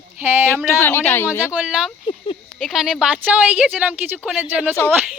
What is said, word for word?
হ্যাঁ আমরা অনেক মজা করলাম, এখানে বাচ্চা হয়ে গিয়েছিলাম কিছুক্ষণের জন্য সবাই।